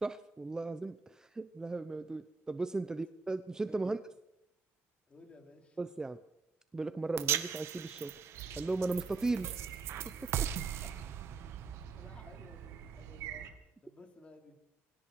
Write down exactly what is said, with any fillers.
تحفه والله العظيم. لا موتوني. طب بص انت دي، مش انت مهندس؟ قول يا باشا. بص يا عم، بيقول لك مره مهندس عايز يسيب الشغل، قال لهم انا مستطيل. لا حلوة دي، حلوة دي. طب بص بقى دي.